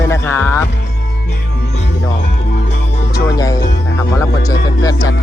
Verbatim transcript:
นะครับพี่น้องคุณโชว์ใหญ่นะครับหมอลำหัวใจเพื่อนๆจัด